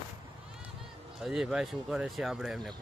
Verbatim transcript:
હજી ભાઈ શું કરે છે આપણે એમને